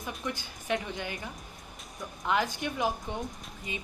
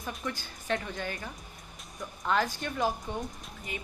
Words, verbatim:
सब कुछ सेट हो जाएगा। तो आज के ब्लॉग को यही